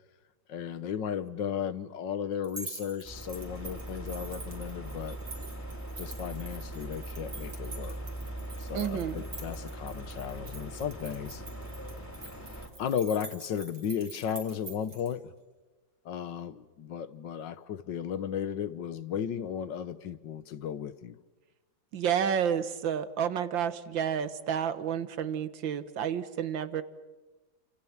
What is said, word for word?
and they might have done all of their research, so one of the things that I recommended, but just financially, they can't make it work. So I think Mhm. that's a common challenge. And some things, I know what I consider to be a challenge at one point, uh, but but I quickly eliminated it, was waiting on other people to go with you. Yes. uh, Oh my gosh, yes. That one for me too. 'Cause I used to never